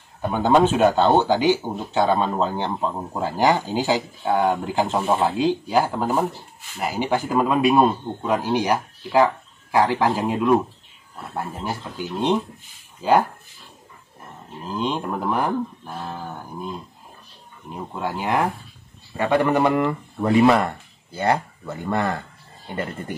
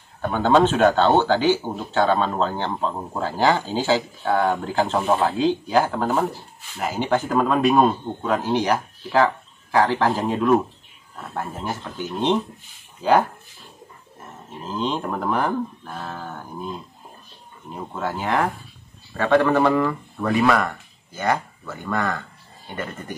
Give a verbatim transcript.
Teman-teman sudah tahu tadi untuk cara manualnya pengukurannya. Ini saya uh, berikan contoh lagi ya teman-teman. Nah ini pasti teman-teman bingung ukuran ini ya. Kita cari panjangnya dulu. Nah panjangnya seperti ini ya. Nah ini teman-teman. Nah ini ini ukurannya berapa teman-teman? dua puluh lima ya, dua puluh lima. Ini dari titik